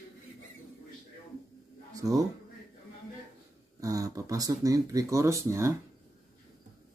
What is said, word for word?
So, uh, papasok na yung pre-chorus niya.